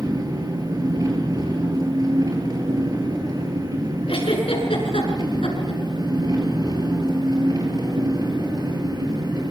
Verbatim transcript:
(no speech)